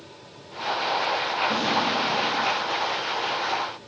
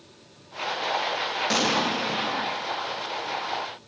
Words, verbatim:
(no speech)